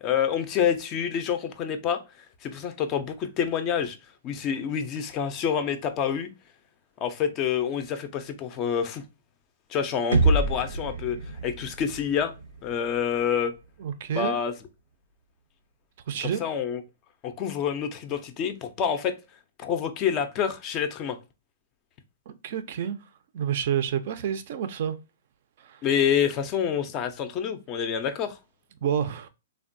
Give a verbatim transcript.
Euh, on me tirait dessus, les gens comprenaient pas. C'est pour ça que tu entends beaucoup de témoignages où ils, c'est- où ils disent qu'un surhomme est apparu. En fait, euh, on les a fait passer pour euh, fous. Tu vois, je suis en collaboration un peu avec tout ce que c'est I A. Euh, Ok, bah, trop Comme stylé. ça, on, on couvre notre identité pour pas en fait provoquer la peur chez l'être humain. Ok, ok. Non, mais je, je savais pas que ça existait, moi, tout ça. Mais de toute façon, ça reste entre nous, on est bien d'accord. Bon.